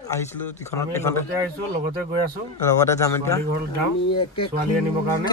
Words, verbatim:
আহিছিলো তিখনত লগতে আহিছো লগতে গৈ আছো লগতে যাম এতিয়া ছোৱালী আনিবৰ কাৰণে